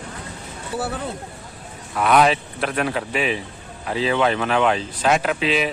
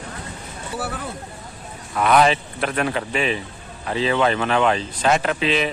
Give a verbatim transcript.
हाँ एक दर्जन कर दे। अरे ये भाई मना भाई साठ रुपये